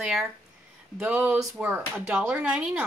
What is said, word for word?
there. Those were a dollar ninety-nine.